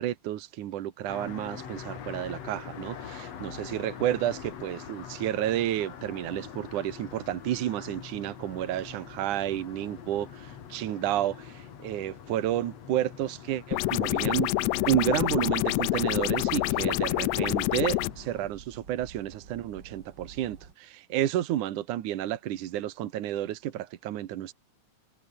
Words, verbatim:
retos que involucraban más pensar fuera de la caja, ¿no? No sé si recuerdas que pues el cierre de terminales portuarias importantísimas en China, como era Shanghai, Ningbo, Qingdao, eh, fueron puertos que movían un gran volumen de contenedores y que de repente cerraron sus operaciones hasta en un ochenta por ciento. Eso sumando también a la crisis de los contenedores que prácticamente no